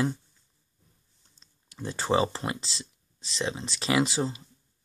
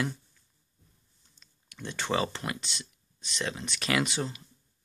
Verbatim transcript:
The twelve point sevens cancel.